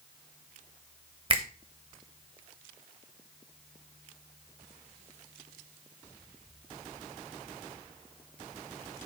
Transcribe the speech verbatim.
(no speech)